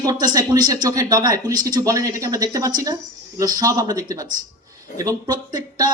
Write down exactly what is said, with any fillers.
করতেছে পুলিশের চোখের ডগায়, পুলিশ কিছু বলেন, এটাকে আমরা দেখতে পাচ্ছি না? এগুলো সব আমরা দেখতে পাচ্ছি এবং প্রত্যেকটা